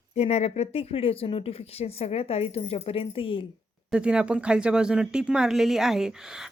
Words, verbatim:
येणाऱ्या प्रत्येक व्हिडिओचं नोटिफिकेशन सगळ्यात आधी तुमच्यापर्यंत येईल. पद्धतीने आपण खालच्या बाजूने टीप मारलेली आहे